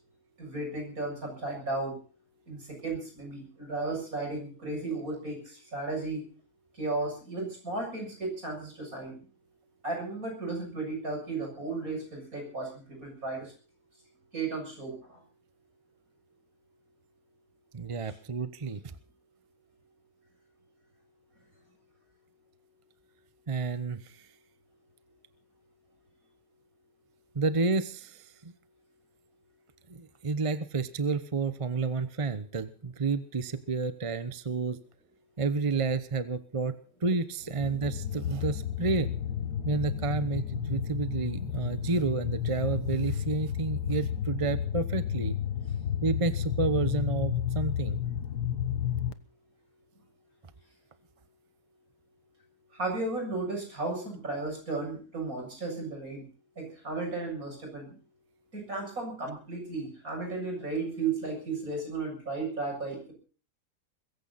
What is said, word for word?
Everything turns upside down in seconds, maybe. Drivers sliding, crazy overtakes, strategy, chaos. Even small teams get chances to shine. I remember twenty twenty Turkey, the whole race felt like watching people try to s- skate on slope. Yeah, absolutely. And the race is like a festival for Formula One fans. The grip disappear, talent shows, every lap have a plot tweets, and that's the, the spray when the car makes it visibly uh, zero and the driver barely see anything yet to drive perfectly. It makes super version of something. Have you ever noticed how some drivers turn to monsters in the rain? Like Hamilton and Verstappen. They transform completely. Hamilton in rain feels like he's racing on a dry track while